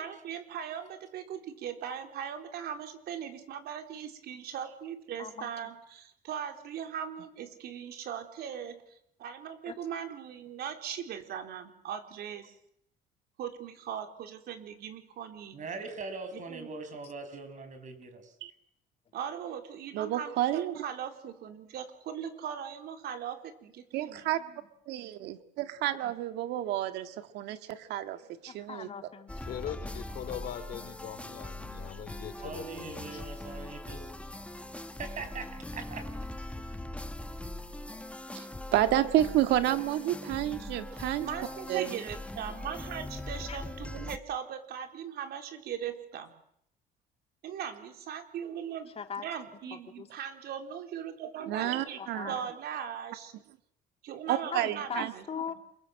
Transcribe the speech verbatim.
یه پیام بده بگو دیگه، برای پیام بده همشو بنویس، من برات یه اسکرین شات میفرستم، تو از روی همون اسکرین شاته برای من بگو من روی اینا چی بزنم، آدرس، کد میخواد، کجا زندگی میکنی، نری خلاف کنی با شما بعد یاد منو بگیر است. آره بابا تو ایران هم کاری خلاف میکنیم، جات کل کارهای ما خلافه دیگه. تو چه خلافی چه خلافی بابا، با آدرس خونه چه خلافی، چی میگی؟ چرا دیگه کلاهبرداری جامعه بعدم فکر میکنم ماهی پنج پنج من پنج گرفتم، من هرچی داشتم تو حساب قبلیم همشو گرفتم، نمیدونم یه صد یورو نمیدونم پنجاه و نه یورو دادم برای یک سالش که اونم هم نمیده.